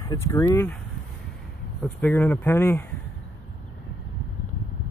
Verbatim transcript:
It's green. Looks bigger than a penny.